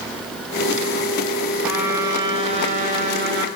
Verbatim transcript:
(no speech)